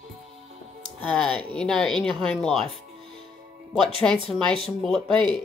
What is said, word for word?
uh, you know, in your home life. What transformation will it be?